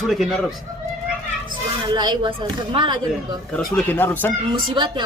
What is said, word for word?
Sudah kena Arab. Subhanallah, aywa sa malah jadi kok. Karena sudah kena Arab san. Musibat